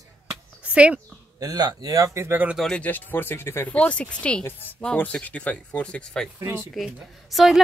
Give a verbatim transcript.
Same ಎಲ್ಲ A of piece ಬೇಕಾದ್ರೆ ತಗೊಳ್ಳಿ, just four sixty five four sixty four sixty five four sixty five. So